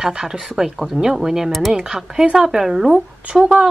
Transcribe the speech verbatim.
다 다를 수가 있거든요. 왜냐면은 각 회사별로 추가